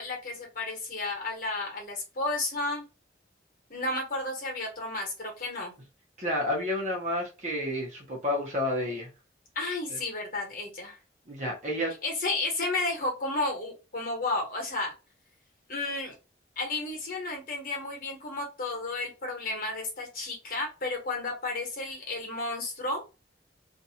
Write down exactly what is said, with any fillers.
la que se parecía a la, a la esposa. No me acuerdo si había otro más, creo que no. Claro, había una más que su papá usaba de ella. Ay, Eh, sí, verdad, ella. Ya, ella, Ese, ese me dejó como, como wow, o sea, mm, al inicio no entendía muy bien como todo el problema de esta chica, pero cuando aparece el, el monstruo,